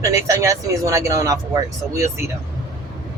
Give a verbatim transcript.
The next time y'all see me is when I get on off of work. So we'll see though.